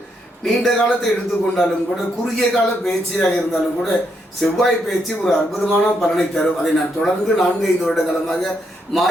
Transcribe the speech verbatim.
நீண்ட காலத்தை எடுத்துக்கொண்டாலும் கூட, குறுகிய கால பயிற்சியாக இருந்தாலும் கூட செவ்வாய் பயிற்சி ஒரு அற்புதமான பலனை தரும். அதை நான் தொடர்ந்து நான்கு ஐந்து வருட காலமாக